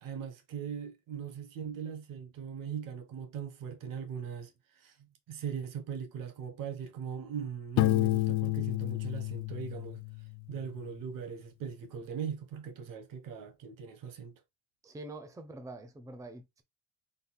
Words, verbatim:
Además que no se siente el acento mexicano como tan fuerte en algunas series o películas como para decir como "Mm, no me gusta porque siento mucho el acento, digamos, de algunos lugares específicos de México, porque tú sabes que cada quien tiene su acento. Sí, no, eso es verdad, eso es verdad.